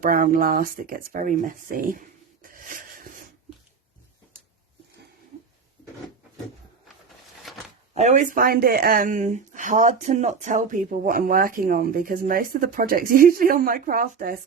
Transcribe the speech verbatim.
brown last. It gets very messy. I always find it um, hard to not tell people what I'm working on, because most of the projects usually on my craft desk